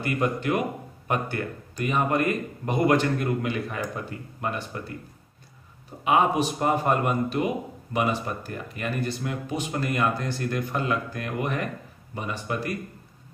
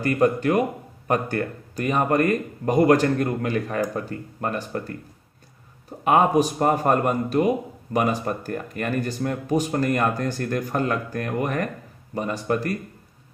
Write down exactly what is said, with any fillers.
पति पत्यो पत्य, तो यहाँ पर ये बहुवचन के रूप में लिखा है पति वनस्पति। तो आ पुष्पा फलवंत्यो वनस्पत्या, यानी जिसमें पुष्प नहीं आते हैं सीधे फल लगते हैं वो है वनस्पति।